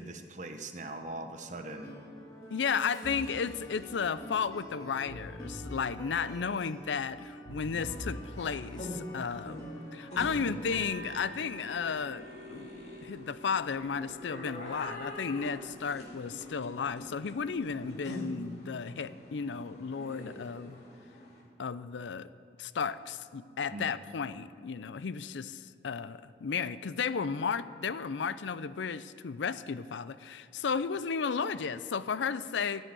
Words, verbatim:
this place now all of a sudden. Yeah, I think it's it's a fault with the writers, like not knowing that when this took place. Uh, I don't even think, I think uh, the father might have still been alive. I think Ned Stark was still alive, so he wouldn't even have been the head, you know, Lord of of the Starks at that point. You know, he was just uh, married because they were mar- they were marching over the bridge to rescue the father. So he wasn't even Lord yet. So for her to say,